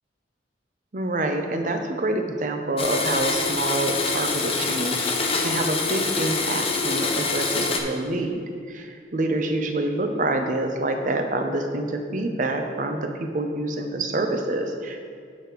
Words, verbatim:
Right, and that's a great example of how small targeted change can have a big impact when it addresses a real need. Leaders usually look for ideas like that by listening to feedback from the people using the services